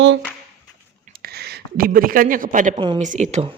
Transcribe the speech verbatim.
diberikannya kepada pengemis itu.